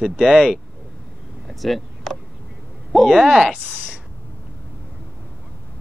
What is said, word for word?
Today. That's it. Woo! Yes!